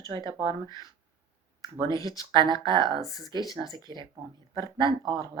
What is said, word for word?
joyda bormi? Buni hech qanaqa sizga hech narsa kerak bo'lmaydi. Birdan og'riqlar